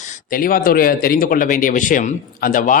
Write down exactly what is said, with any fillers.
தெளிவாக தெரிந்து கொள்ள வேண்டிய விஷயம், அந்த